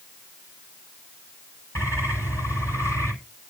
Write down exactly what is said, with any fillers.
(no speech)